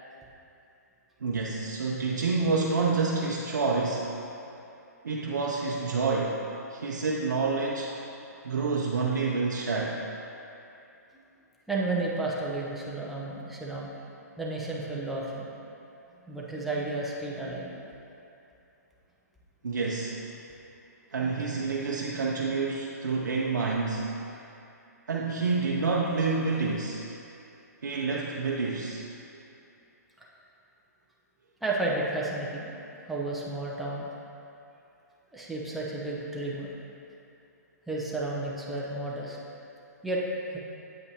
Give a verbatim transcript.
Yes, so teaching was not just his choice, it was his joy. He said knowledge grows only when shared. And when he passed away, Shri um, Shri Ram, the nation fell orphan, but his ideas stayed alive. Yes, and his legacy continues through young minds. And he did not leave buildings, he left beliefs. I find it fascinating how a small town shaped such a big dreamer. His surroundings were modest, yet